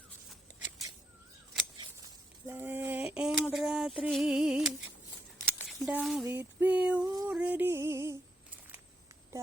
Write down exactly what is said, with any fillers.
และเองราตรีดังวิดวิวฤดี